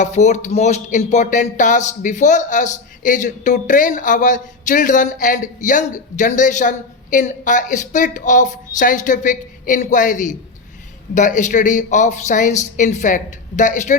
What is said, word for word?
The fourth most important task before us is to train our children and young generation in a spirit of scientific inquiry. The study of science, in fact, the study